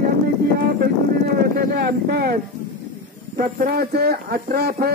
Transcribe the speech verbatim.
त्यांनी या बैठकीने ओढलेले अंतर सतराशे अठरा फूट